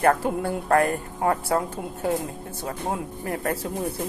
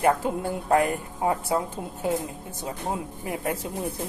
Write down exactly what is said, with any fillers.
จากทุ่มหนึ่งไปฮอดสองทุ่มครึ่งนี่คือสวดมนต์แม่ไปซุมื้อซุ